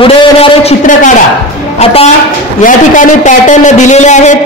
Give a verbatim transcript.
पुढे येणारे चित्र काढा। आता या ठिकाणी पॅटर्न दिलेले आहेत।